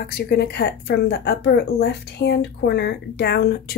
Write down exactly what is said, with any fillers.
You're going to cut from the upper left hand corner down to